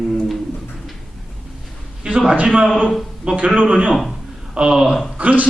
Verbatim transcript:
음, 그래서 마지막으로 뭐 결론은요. 어, 그렇지.